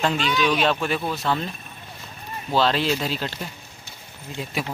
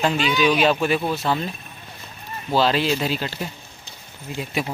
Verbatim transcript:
पतंग दिख रही होगी आपको, देखो वो सामने वो आ रही है इधर ही कट के। अभी देखते हैं